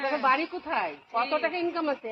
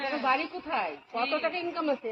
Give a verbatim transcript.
বাড়ি কোথায়? কত টাকা ইনকাম আছে?